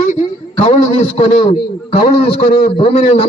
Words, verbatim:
కౌలు తీసుకొని కౌలు తీసుకొని భూమిని